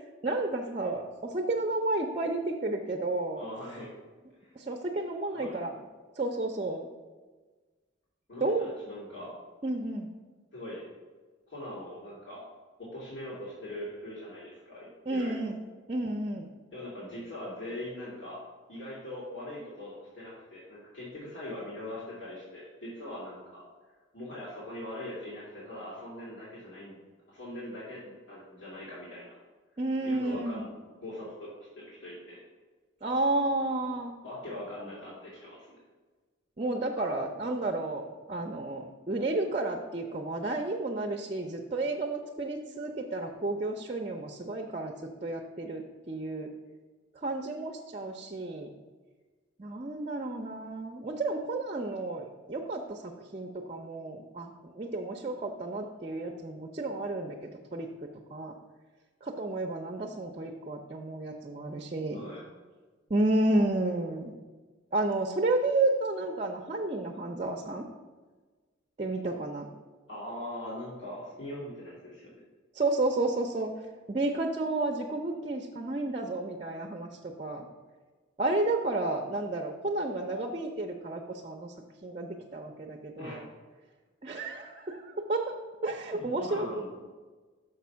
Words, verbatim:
なんかさ、お酒の名前いっぱい出てくるけど、あ、はい。私お酒飲まないから、そうそうそう。どう、俺たちなんか、うんうん。すごい、コナンをなんか、貶めようとしてるじゃないですか。い、ういろいろ。んうん。うんうん。でもなんか、実は全員なんか、意外と悪いことをしてなくて、なんか結局最後は見逃してたりして、実はなんか、もはやそこに悪い奴いなくて、ただ遊んでるだけじゃない、遊んでるだけなんじゃないかみたいな、うよくわかん、ん。考察とかしてる人いて、ああ、わけわかんなくなってきてますね。もうだから、なんだろう。あの、売れるからっていうか話題にもなるし、ずっと映画も作り続けたら興行収入もすごいからずっとやってるっていう感じもしちゃうし、なんだろうな。もちろんコナンの良かった作品とかも、あ、見て面白かったなっていうやつももちろんあるんだけど、トリックとか、かと思えばなんだそのトリックはって思うやつもあるし、はい。うーん。あの、それで言うと、なんかあの、犯人の半沢さんって見たかな。ああ、なんか、スピンオフみたいなやつですよね。そうそうそうそうそう。米花町は事故物件しかないんだぞ、みたいな話とか。あれだから、なんだろう、コナンが長引いてるからこそあの作品ができたわけだけど、面白く、コナン、